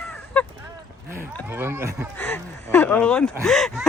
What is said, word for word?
Ako na. Ako na.